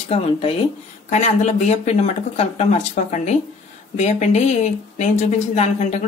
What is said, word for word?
గా ఉంటాయి. కానీ అందులో బియ్యం పిండి మటుకు కలపడం మర్చిపోకండి. బియ్యం పిండి నేను చూపించిన దానికంటే